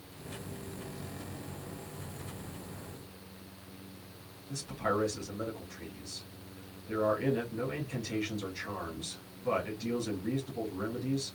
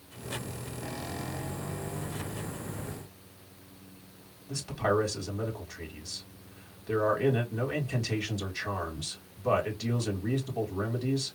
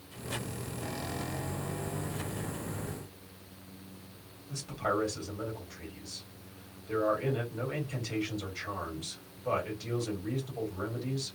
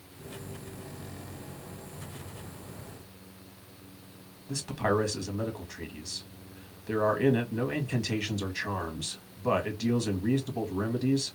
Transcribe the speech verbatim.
This papyrus is a medical treatise. There are in it no incantations or charms, but it deals in reasonable remedies